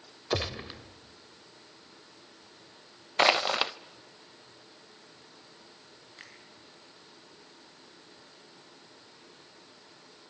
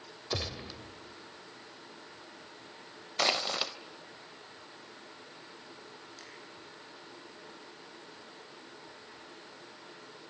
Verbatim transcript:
(no speech)